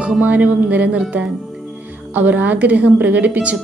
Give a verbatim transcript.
ബഹുമാനവും നിലനിർത്താൻ അവർ ആഗ്രഹം പ്രകടിപ്പിച്ചു.